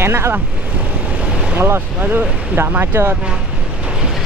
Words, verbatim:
enak lah ngelos, itu nggak macet.